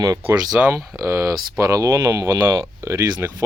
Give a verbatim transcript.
Кожзам з поролоном, воно різних форм.